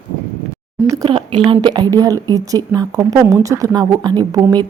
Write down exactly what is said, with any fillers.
ఎందుకురా ఇలాంటి ఐడియాలు ఇచ్చి నా కొంప ముంచుతున్నావు అని భూమి